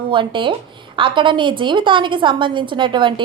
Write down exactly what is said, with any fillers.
అంటే అక్కడ నీ జీవితానికి సంబంధించినటువంటి